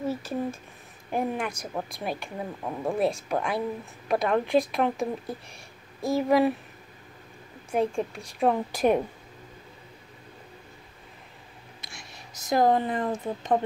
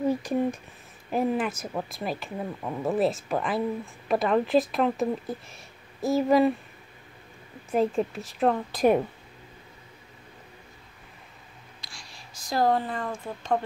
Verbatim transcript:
weekend, and that's what's making them on the list. But I'm, but I'll just count them, e even they could be strong too. So now the public.